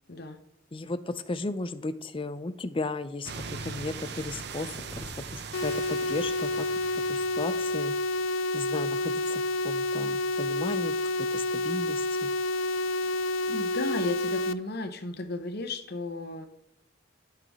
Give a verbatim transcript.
Да. И вот подскажи, может быть, э, у тебя есть какой-то метод или способ, просто пусть какая-то поддержка, как вот в такой ситуации, не знаю, находиться в каком-то понимании, в какой-то стабильности. Да, я тебя понимаю, о чем ты говоришь, что